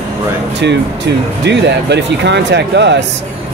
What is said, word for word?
right. to to do that. But if you contact us,